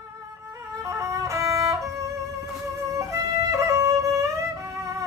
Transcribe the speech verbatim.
(no speech)